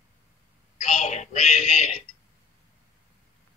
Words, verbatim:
called him red-handed.